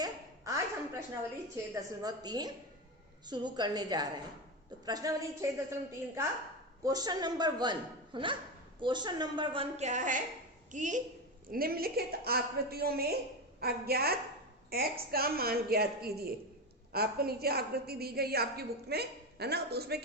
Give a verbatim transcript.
आज हम प्रश्नावली छह दशमलव तीन शुरू करने जा रहे हैं। तो प्रश्नावली छह दशमलव तीन का क्वेश्चन नंबर वन है ना। क्वेश्चन नंबर वन क्या है कि निम्नलिखित आकृतियों में अज्ञात x का मान ज्ञात कीजिए। आपको नीचे आकृति दी गई है आपकी बुक में है ना, तो उसमें